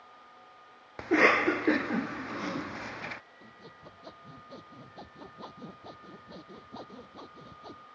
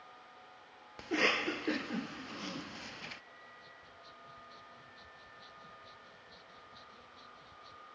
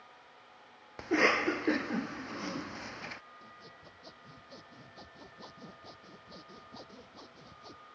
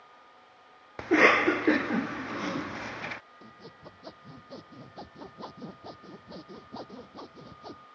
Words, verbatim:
(no speech)